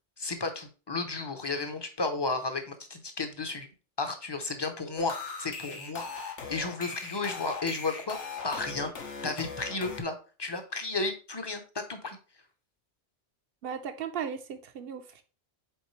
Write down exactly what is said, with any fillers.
C'est pas tout. L'autre jour, il y avait mon tupperware avec ma petite étiquette dessus. Arthur, c'est bien pour moi, c'est pour moi. Et j'ouvre le frigo et je vois, et je vois quoi? Bah rien, t'avais pris le plat. Tu l'as pris, il n'y avait plus rien, t'as tout pris. Bah, t'as qu'un pas laissé traîner au frigo.